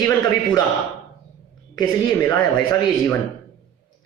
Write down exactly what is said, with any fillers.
जीवन कभी पूरा किस लिए मिला है भाई साहब ये जीवन?